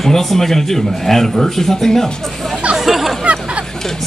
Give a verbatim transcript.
What else am I going to do? Am I going to add a verse or something? No.